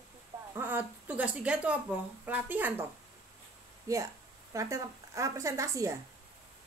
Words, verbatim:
Oh, tugas tiga itu apa? Pelatihan toh? Ya, pelatihan uh, presentasi ya.